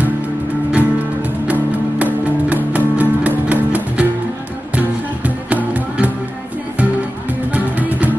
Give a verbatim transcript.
(no speech)